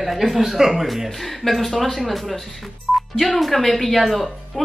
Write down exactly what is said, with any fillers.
el año pasado. Muy bien. Me costó una asignatura, sí, sí. Yo nunca me he pillado un